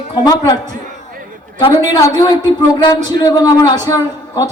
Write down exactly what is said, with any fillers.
ক্ষমা প্রার্থী, কারণ এর আগেও একটি প্রোগ্রাম ছিল এবং আমার আসার কথা